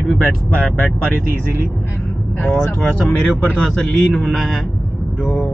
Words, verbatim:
भी बैठ पा बैठ पा रही थी इजीली, और थोड़ा सा मेरे ऊपर थोड़ा सा लीन होना है, जो